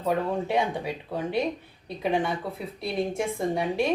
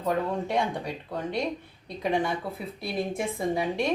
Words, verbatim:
పొడవు ఉంటే అంత పెట్టుకోండి. ఇక్కడ నాకు ఫిఫ్టీన్ ఇంచెస్ ఉందండి.